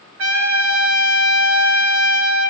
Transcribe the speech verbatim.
(no speech)